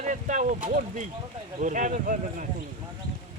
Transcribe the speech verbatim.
vote দিই